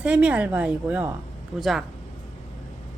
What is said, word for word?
세미 알바이고요. 부작